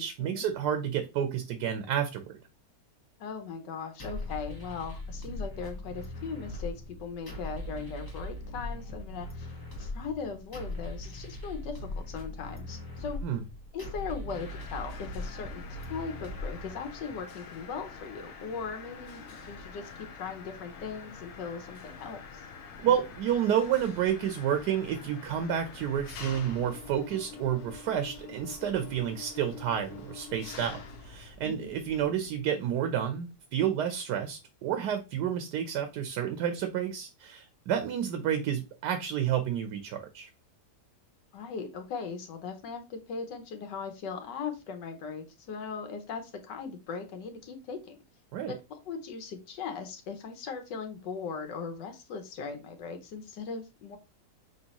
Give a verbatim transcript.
which makes it hard to get focused again afterward. Oh my gosh. Okay. Well, it seems like there are quite a few mistakes people make uh, during their break times. I'm gonna try to avoid those. It's just really difficult sometimes. So, Hmm. is there a way to tell if a certain type of break is actually working pretty well for you? Or maybe you should just keep trying different things until something helps? Well, you'll know when a break is working if you come back to your work feeling more focused or refreshed instead of feeling still tired or spaced out. And if you notice you get more done, feel less stressed, or have fewer mistakes after certain types of breaks, that means the break is actually helping you recharge. Right. Okay. So I'll definitely have to pay attention to how I feel after my break. So if that's the kind of break I need to keep taking. But Right. what would you suggest if I start feeling bored or restless during my breaks instead of more?